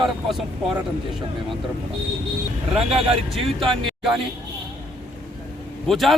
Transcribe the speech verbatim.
కోసం పోరాటం చేశాం మేమందరం కూడా. రంగా గారి జీవితాన్ని కానీ భుజాల